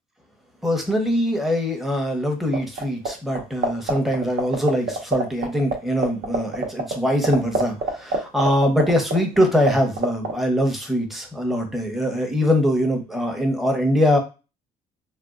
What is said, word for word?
Personally, I uh, love to eat sweets, but uh, sometimes I also like salty. I think you know uh, it's it's vice and versa. Uh, but yeah, sweet tooth I have. Uh, I love sweets a lot. Uh, uh, even though you know uh, in our India,